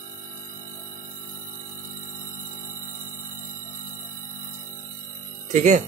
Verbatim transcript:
ठीक है।